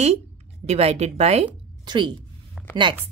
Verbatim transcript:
divided by three. Next,